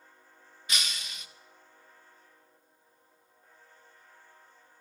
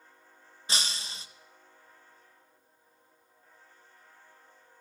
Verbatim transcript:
(no speech)